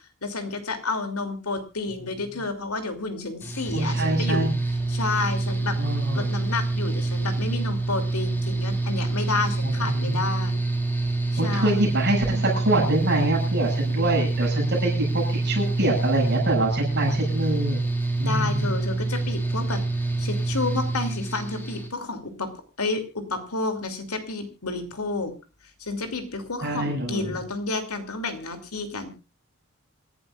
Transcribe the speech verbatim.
แล้วฉันก็จะเอานมโปรตีนไปด้วยเธอเพราะว่าเดี๋ยวหุ่นฉันเสียใช่ใช่ฉันก็อยู่ใช่ฉันแบบเอลดน้ำหนักอยู่แต่ฉันแบบไม่มีนมโปรตีนกินก็อันเนี้ยไม่ได้ฉันขาดไม่ได้โอ้ใช่เธอหยิบมาให้ฉันสักขวดได้ไหมครับเผื่อฉันด้วยเดี๋ยวฉันจะไปหยิบพวกทิชชู่เปียกอะไรอย่างเงี้ยเผื่อเราเช็ดไม้เช็ดมือได้เธอเธอก็จะบีบพวกแบบเช็ดชูพวกแปรงสีฟันเธอบีบพวกของอุปโภคเอ้ยอุปโภคแต่ฉันจะบีบบริโภคฉันจะบีบไปพวกได้ของเลกินยเราต้องแยกกันต้องแบ่งหน้าที่กัน